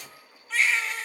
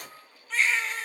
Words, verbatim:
(no speech)